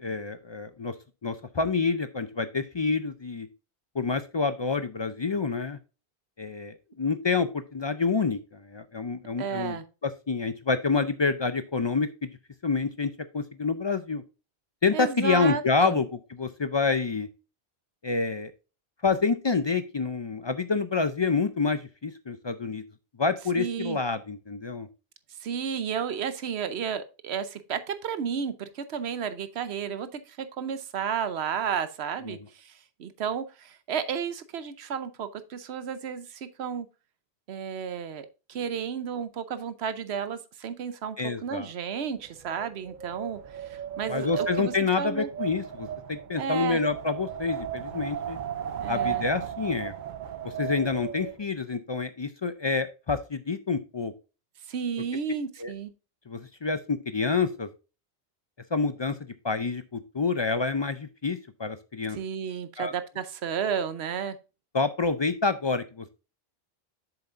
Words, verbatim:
eh eh, nosso nossa família, quando a gente vai ter filhos e por mais que eu adore o Brasil, né, eh, não tem a oportunidade única, é é um é um é um É. assim, a gente vai ter uma liberdade econômica que dificilmente a gente ia conseguir no Brasil. Tenta criar um Exato. diálogo que você vai, eh, fazer entender que não a vida no Brasil é muito mais difícil que nos Estados Unidos. Vai por esse Sim. lado, entendeu? Sim, e eu e assim, e é é assim, até para mim, porque eu também larguei carreira, eu vou ter que recomeçar lá, sabe. Uhum. Então, é é isso que a gente fala um pouco, as pessoas às vezes ficam, eh, querendo um pouco a vontade delas, sem pensar um pouco na Exato. gente, sabe. Então, mas Mas o vocês que não têm você nada a ver falou com isso, vocês têm que pensar no é. melhor para vocês, infelizmente, a vida é É. assim, eh, vocês ainda não têm filhos, então, eh, isso, eh, facilita um pouco, porque se, eh, Sim, sim. se vocês tivessem crianças, essa mudança de país, de cultura, ela é mais difícil para as crianças. Sim, para adaptação, né. Só aproveita agora que você